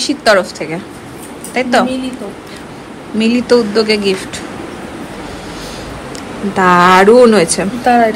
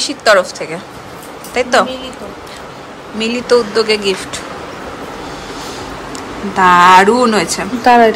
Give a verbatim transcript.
তরফ থেকে, তাই তো? মিলিত উদ্যোগে গিফট দারুণ হয়েছে।